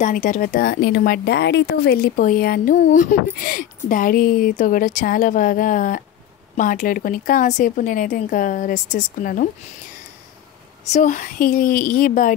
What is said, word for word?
దాని తర్వాత నేను మా డాడీతో వెళ్ళిపోయాను. డాడీతో కూడా చాలా బాగా మాట్లాడుకొని కాసేపు నేనైతే ఇంకా రెస్ట్ తీసుకున్నాను. సో ఈ ఈ బర్త్డే